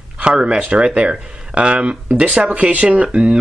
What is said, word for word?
hardware mesh right there. Um, this application